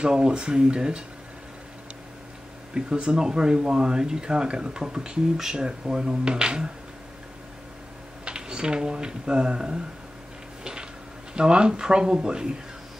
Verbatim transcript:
all that's needed. Because they're not very wide, you can't get the proper cube shape going on there. So like there. Now I'm probably